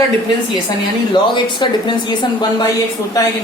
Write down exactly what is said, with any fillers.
differentiation यानी log x का differentiation one by x होता है कि